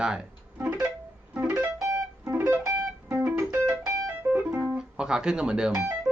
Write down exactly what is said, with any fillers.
ได้พอขาขึ้นก็เหมือนเดิม